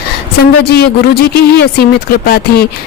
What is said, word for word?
संगत जी, ये गुरु जी की ही असीमित कृपा थी